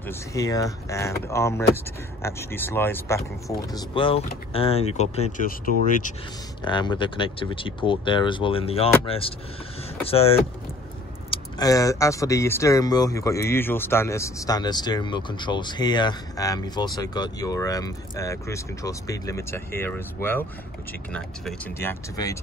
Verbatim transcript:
Is here, and the armrest actually slides back and forth as well, and you've got plenty of storage um, with the connectivity port there as well in the armrest. So uh, as for the steering wheel, you've got your usual standard standard steering wheel controls here. Um, you've also got your um, uh, cruise control speed limiter here as well, which you can activate and deactivate.